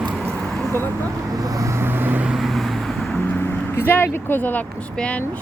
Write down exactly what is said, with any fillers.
Kozalak var mı? Güzel bir kozalakmış, beğenmiş.